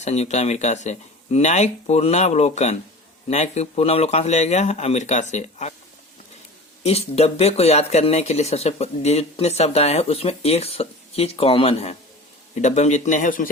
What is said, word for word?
संयुक्त अमेरिका से। न्यायिक पूर्णावलोकन, न्यायिक पूर्णावलोकन से लिया गया अमेरिका से। इस डब्बे को याद करने के लिए सबसे जितने शब्द आए हैं उसमें एक चीज कॉमन है, डब्बे में जितने हैं उसमें